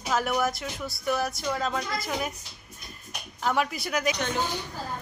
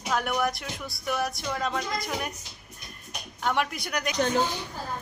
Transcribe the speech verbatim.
ভালো আছো, সুস্থ আছো, আর আমার পিছনে আমার পিছনে দেখো।